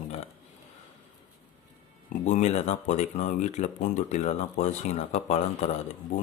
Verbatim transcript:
பூமியில் தான் புதைக்கணும். வீட்டில் பூந்தொட்டிலலாம் புதைச்சிங்கனாக்கா பலன் தராது. பூமி